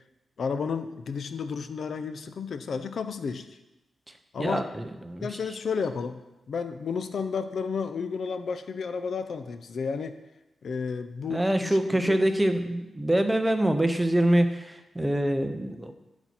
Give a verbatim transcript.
Arabanın gidişinde duruşunda herhangi bir sıkıntı yok. Sadece kapısı değişik. Ya Ama e, isterseniz şöyle yapalım. Ben bunun standartlarına uygun olan başka bir araba daha tanıtayım size. Yani e, bu e, şu köşedeki B M W mi o beş yüz yirmi e,